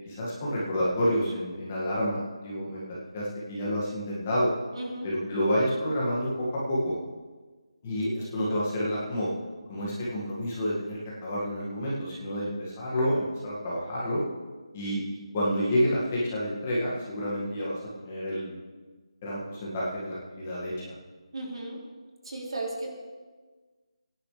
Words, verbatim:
Quizás con recordatorios en, en alarma, digo, me platicaste que ya lo has intentado, pero que lo vayas programando poco a poco y esto no te va a hacer la, como, como este compromiso de tener que acabarlo en el momento, sino de empezarlo, empezar a trabajarlo y, y cuando llegue la fecha de entrega, seguramente ya vas a tener el gran porcentaje de la actividad hecha. Sí, ¿sabes qué?